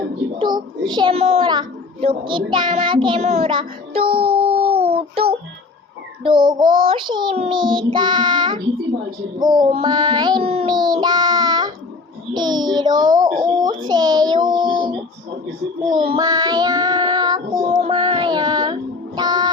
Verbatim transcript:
to say মোরা টুকিটা আমাকে মোরা টু টু ডোগো শিমিকা বোমাই মিডা টিরো উসেয়ু কুমায়া কুমায়া